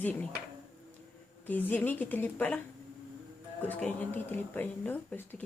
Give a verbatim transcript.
zip ni. Okay, zip ni kita lipat lah. Ikut sekali macam tu, kita lipat macam tu. Lepas tu kita